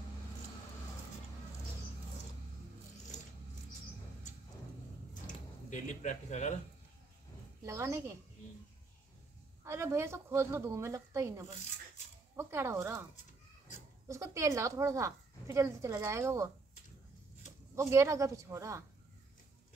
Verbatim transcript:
Daily practice लगा लगाने के। अरे भैया तो खोद लो, धूम में लगता ही ना बस। वो क्या हो रहा, उसको तेल लगा थोड़ा सा, फिर जल्दी चला जाएगा। वो वो गेट आगे पीछे हो रहा।